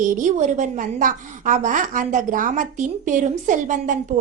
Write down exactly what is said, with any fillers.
தேடி ஒருவன் வந்தான். அவன் அந்த கிராமத்தின் பெரும் செல்வந்தன் போல